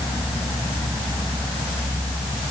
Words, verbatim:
(no speech)